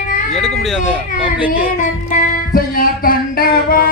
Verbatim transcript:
எடுக்க முடியாது பப்ளிக்